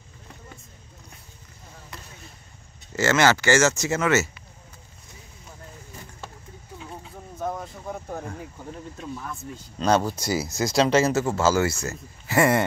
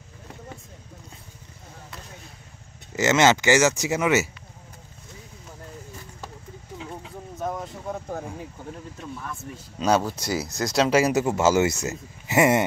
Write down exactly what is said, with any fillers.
এ আমি আটকাই যাচ্ছি কেন রে? না বুঝছি, সিস্টেমটা কিন্তু খুব ভালো হয়েছে। হ্যাঁ